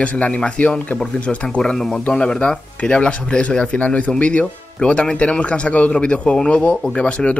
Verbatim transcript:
en la animación, que por fin se lo están currando un montón, la verdad. Quería hablar sobre eso y al final no hice un vídeo. Luego también tenemos que han sacado otro videojuego nuevo, o que va a ser otro